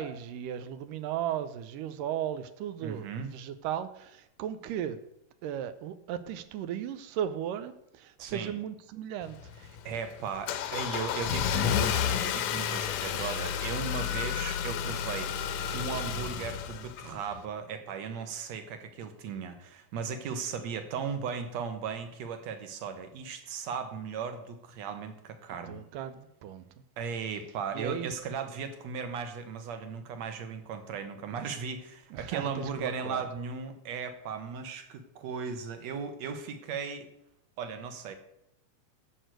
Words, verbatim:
e as leguminosas e os óleos, tudo Uhum. vegetal, com que uh, a textura e o sabor seja Sim. muito semelhante. Epá, eu, eu digo-te uma coisa, agora, eu uma vez eu provei um hambúrguer de beterraba, epá, eu não sei o que é que aquilo tinha, mas aquilo sabia tão bem, tão bem, que eu até disse, olha, isto sabe melhor do que realmente que a carne. Do carne, ponto. Epá, E eu, eu se aí, calhar devia de comer mais, de- mas olha, nunca mais eu encontrei, nunca mais vi aquele tens que hambúrguer em procurar. lado nenhum, epá, mas que coisa, eu, eu fiquei, olha, não sei.